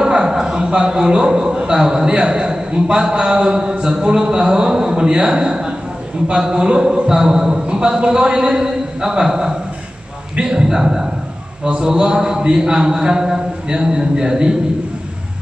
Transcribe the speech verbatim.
empat puluh tahun. Lihat, empat tahun, sepuluh tahun, kemudian empat puluh tahun. empat puluh tahun ini apa? Bi'tha. Rasulullah diangkat yang menjadi